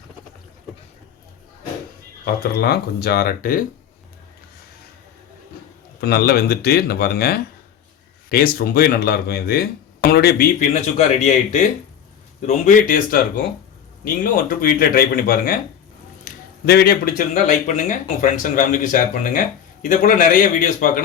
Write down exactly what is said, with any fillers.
பார்த்துடலாம். கொஞ்சம் ஆறட்டு. இப்போ நல்லா வெந்துட்டு இந்த பாருங்கள், டேஸ்ட் ரொம்பவே நல்லாயிருக்கும். இது நம்மளுடைய பீஃப் எண்ணெய் சுக்கா ரெடி ஆகிட்டு, இது ரொம்பவே டேஸ்ட்டாக இருக்கும். நீங்களும் ஒரு ட்ரிப் வீட்டில் ட்ரை பண்ணி பாருங்கள். இந்த வீடியோ பிடிச்சிருந்தால் லைக் பண்ணுங்கள், உங்கள் ஃப்ரெண்ட்ஸ் அண்ட் ஃபேமிலிக்கு ஷேர் பண்ணுங்கள். இதை போல் நிறைய வீடியோஸ் பார்க்கணும்.